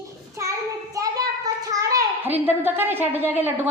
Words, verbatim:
ਹਰਿੰਦਰ ਨੂੰ ਤਾਂ ਘਰੇ ਛੱਡ ਜਾ ਕੇ ਲੱਡੂ